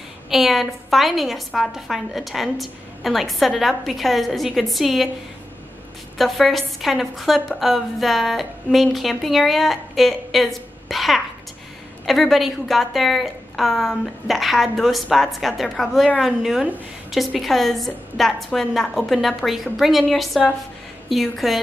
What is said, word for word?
and finding a spot to find a tent and like set it up, because as you could see, the first kind of clip of the main camping area, it is packed. Everybody who got there um, that had those spots got there probably around noon, just because that's when that opened up where you could bring in your stuff, you could